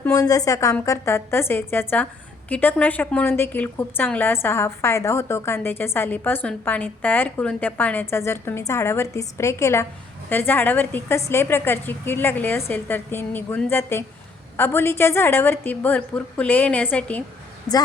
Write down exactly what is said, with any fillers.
मोन जशा काम करतात तसेच याचा कीटकनाशक म्हणून देखील खूप चांगला असा हा फायदा होतो। कांद्याच्या सालीपासून पाणी तयार करून त्या पाण्याचा जर तुम्ही झाडावरती स्प्रे केला तर झाडावरती कसल्याही प्रकारची कीड लागली असेल तर ती निघून जाते। अबोलीच्या झाडावरती भरपूर फुले येण्यासाठी